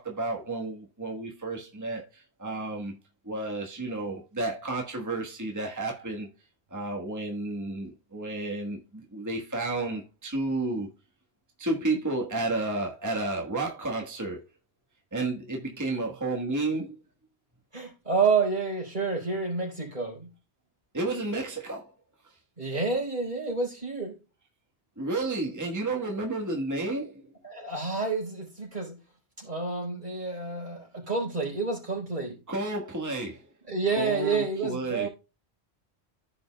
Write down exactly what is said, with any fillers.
about when when we first met um, was, you know, that controversy that happened uh, when when they found two two people at a at a rock concert, and it became a whole meme. Oh yeah, yeah, sure. Here in Mexico. It was in Mexico. Yeah, yeah, yeah. It was here. Really? And you don't remember the name? Ah, it's it's because um uh, Coldplay. It was Coldplay. Coldplay. Yeah, Coldplay. Yeah. It was Coldplay.